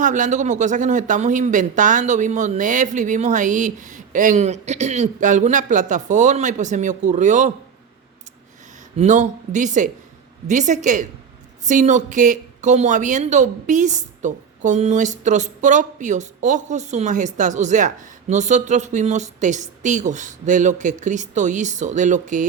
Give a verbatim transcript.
hablando como cosas que nos estamos inventando, vimos Netflix, vimos ahí en alguna plataforma y pues se me ocurrió. No, dice, dice que, sino que como habiendo visto con nuestros propios ojos su majestad. O sea, nosotros fuimos testigos de lo que Cristo hizo, de lo que